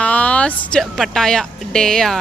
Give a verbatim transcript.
Last Pattaya day ആണ്.